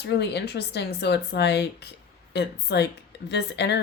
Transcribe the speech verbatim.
really interesting. So it's like, it's like this energy